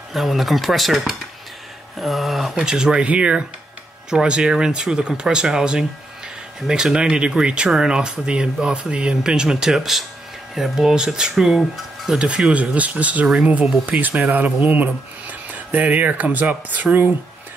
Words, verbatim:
Now when the compressor, uh, which is right here, draws air in through the compressor housing, it makes a ninety degree turn off of the off of the impingement tips, and it blows it through the diffuser. This this is a removable piece made out of aluminum. That air comes up through